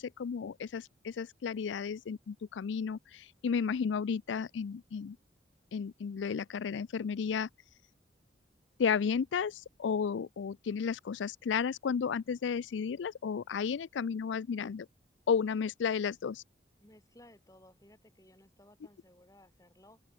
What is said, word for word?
darte como esas esas claridades en en tu camino, y me imagino ahorita en en en en lo de la carrera de enfermería, ¿te avientas o o tienes las cosas claras cuando antes de decidirlas, o ahí en el camino vas mirando, o una mezcla de las dos? Mezcla de todo. Fíjate que yo no estaba tan segura de hacerlo.